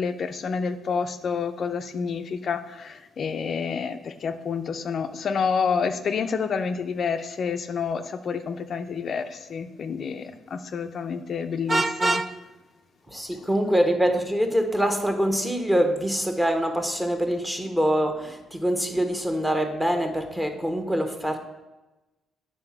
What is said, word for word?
le persone del posto cosa significa, e perché appunto sono, sono esperienze totalmente diverse, sono sapori completamente diversi, quindi assolutamente bellissimo. Sì, comunque ripeto, cioè io te, te la straconsiglio e visto che hai una passione per il cibo ti consiglio di sondare bene perché comunque l'offerta